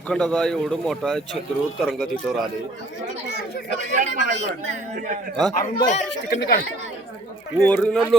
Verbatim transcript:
खंडाचा एवढं मोठा छत्र तरंग तिथं आले ओरिजिनल